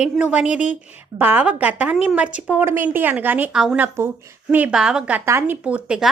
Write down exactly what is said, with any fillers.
ఏంటి నువ్వనేది? బావ గతాన్ని మర్చిపోవడం ఏంటి అనగానే, అవునప్పు, మీ బావ గతాన్ని పూర్తిగా